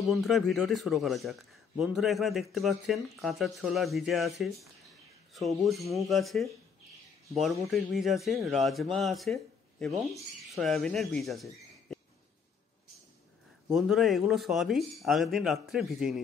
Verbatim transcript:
বন্ধুরা ভিডিওটি শুরু করা যাক। বন্ধুরা এখানে দেখতে পাচ্ছেন কাঁচা ছোলা ভিজে আছে, সবুজ মুগ আছে, বরবটির বীজ আছে, রাজমা আছে এবং সয়াবিনের বীজ আছে। বন্ধুরা এগুলো সবই আগের দিন রাত্রে ভিজিয়ে নিই।